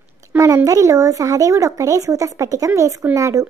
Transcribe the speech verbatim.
మనందరిలో సహదేవుడొక్కడే సూతస్ఫటికం వేసుకున్నాడు.